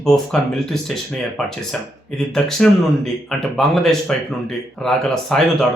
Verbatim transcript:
Borphukan military station ఏర్పాటు చేశాం. ఇది దక్షిణం నుండి అంటే బంగ్లాదేశ్ వైపు నుండి రాగల సాయుధ దాడులు